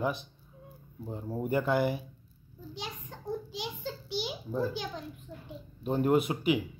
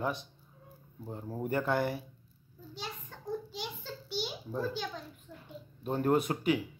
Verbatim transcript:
बस बर मग उद्या काय आहे? उद्या उद्या सुट्टी, उद्या पण सुट्टी. दोन दिवस सुट्टी.